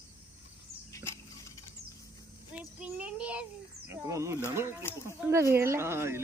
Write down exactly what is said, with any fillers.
ഒന്നുമില്ല. എന്താ വീടല്ലേ?